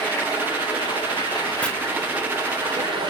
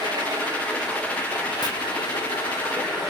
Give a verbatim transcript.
(no speech)